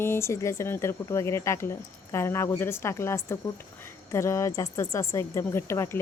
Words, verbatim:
शिजल्याच्या नंतर कूट वगैरे टाकलं, कारण अगोदरच टाकलं असतं कूट तर जास्तच असं एकदम घट्ट वाटलं